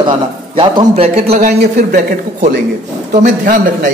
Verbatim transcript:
लगाना, या तो हम ब्रैकेट लगाएंगे फिर ब्रैकेट को खोलेंगे, तो हमें ध्यान रखना है